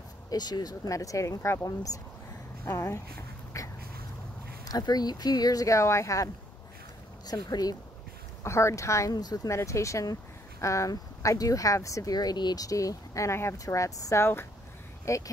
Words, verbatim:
issues with meditating problems. Uh, a few years ago I had some pretty hard times with meditation. Um, I do have severe A D H D and I have Tourette's, so it can